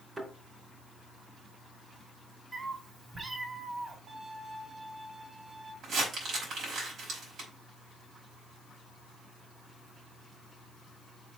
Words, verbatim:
(no speech)